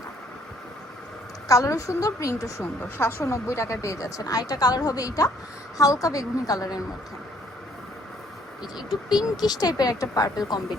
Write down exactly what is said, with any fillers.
কালারও সুন্দর, প্রিন্টও সুন্দর। সাতশো নব্বই টাকায় পেয়ে যাচ্ছেন। আরেকটা কালার হবে এইটা হালকা বেগুনি কালারের মধ্যে, এই যে একটু পিঙ্কিশ টাইপের একটা পার্পল কম্বিনেশন।